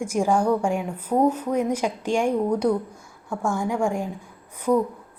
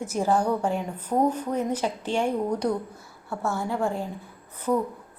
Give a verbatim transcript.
അപ്പോൾ ജിറാഫ് പറയാണ് ഫൂ ഫൂ എന്ന് ശക്തിയായി ഊതു. അപ്പോൾ ആന പറയാണ് ഫൂ